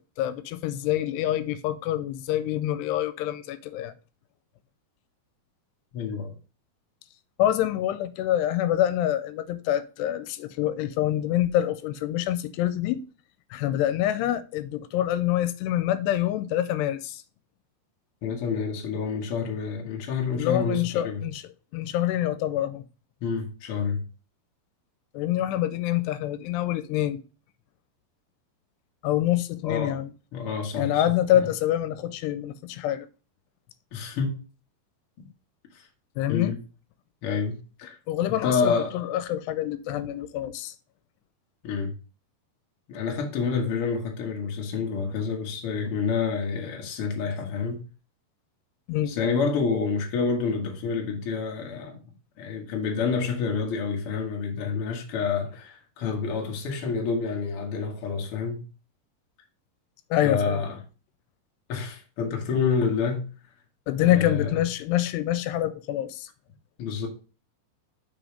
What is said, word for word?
بتشوف ازاي الاي اي بيفكر وازاي بيبنوا الاي اي وكلام زي كده يعني. ايوه. هو زي ما بقول لك كده يعني احنا بدأنا المادة بتاعت الفاندمنتال اوف انفورميشن سيكيورتي دي، احنا بدأناها الدكتور قال ان هو يستلم المادة يوم ثلاثة مارس، ثلاثة مارس اللي هو من شهر من شهر من اللي شهر هو من ونص شهر تقريبا. من, ش... من شهرين يعتبر اهو. امم شهرين. فاهمني؟ واحنا بادئين امتى؟ احنا بادئين اول اتنين او نص اتنين اه يعني. اه يعني صح صح قعدنا ثلاث اسابيع ما ناخدش ما ناخدش حاجة. فاهمني؟ امم ايوه. انت وغالبا اصلا الدكتور اخر حاجة اللي اداها لنا دي وخلاص. امم انا خدت موديل فيجن وخدت ايمج بروسيسنج وهكذا، بس منها اساسيات لايحه فاهم. بس مم. يعني برضو مشكله برضو ان الدكتور اللي بيديها يعني كان بيديها لنا بشكل رياضي قوي فاهم، ما بيديهالناش ك كاوتو سيكشن يا دوب يعني عدينا وخلاص فاهم. ف ايوه فاهم. الدكتور من الله. الدنيا كانت آه بتمشي مشي مشي حالك وخلاص. بالظبط.